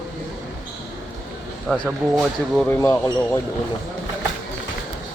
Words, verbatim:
Nasa bungad siguro yung mga kolokoy doon.